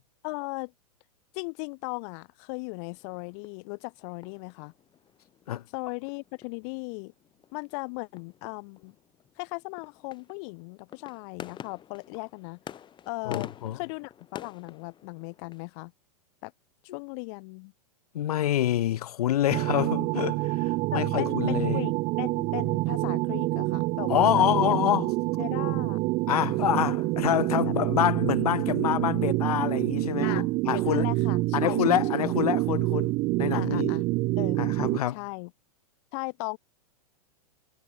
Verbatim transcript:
เออจริงๆตองอ่ะเคยอยู่ใน sorority รู้จัก sorority ไหมคะ อ่ะ sorority fraternity มันจะเหมือนเอ่มคล้ายๆสมาคมผู้หญิงกับผู้ชายอย่างเงี้ยค่ะแบบคนละแยกกันนะเอออ๋อฮะเคยดูหนังฝรั่งหนังแบบหนังอเมริกันไหมคะแบบช่วงเรียนไม่คุ้นเลยครับ ไม่ค่อยแบบเป็นคุ้นเลยเป็นกรีกเป็นเป็นภาษากรีกอะค่ะแบบอ๋อว่าแบอ๋ออ๋ออ๋อบเบด้าอ่ะอ่ะถ้าถ้าแบบบ้านเหมือนบ้านแกมมาบ้านเบต้าอะไรอย่างงี้ใช่ไหมอ่ะฮะอ่ะอย่างคุณนั้นแหละค่ะอันใช่นี้คุณและอันใช่ใช่นี้คุณและคุณคุณในหนังนี้อ่ะอ่ะอ่ะเอออ่ะครับครับใช่ใช่ตอง